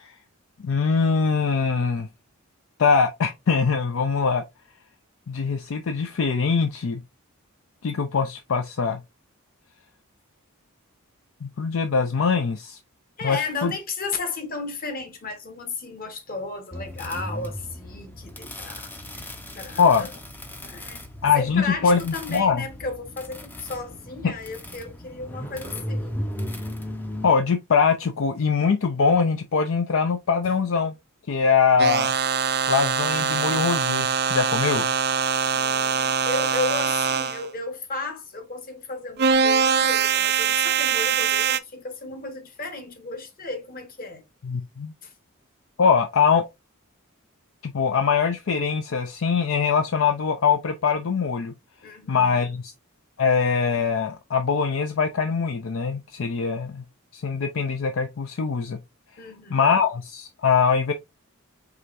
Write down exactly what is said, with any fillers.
Hum, tá. Vamos lá. De receita diferente, o que que eu posso te passar? Pro Dia das Mães, eu acho É, que não, pro- nem precisa ser assim tão diferente, mas uma assim gostosa, legal, assim, que dê pra, ó, pra é, a ser gente pode prático também, né? dar, Porque eu vou fazer tudo sozinha, eu, eu queria uma coisa assim. ó, de prático e muito bom, a gente pode entrar no padrãozão, que é a lasanha de molho rosé. Já comeu? Hum, eu, eu assim, eu, eu faço, eu consigo fazer uma boa rosqueira, mas eu não sabia, molho rosé já fica assim uma coisa diferente. Gostei, como é que é? Uhum. Ó, a, tipo, a maior diferença, assim, é relacionado ao preparo do molho. Uhum. Mas é, a bolonhesa vai carne moída, né? Que seria, assim, independente da carne que você usa. Uhum. Mas, ah, ao invés